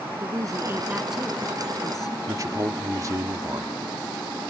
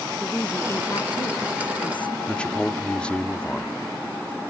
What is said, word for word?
Metropolitan Museum of Art.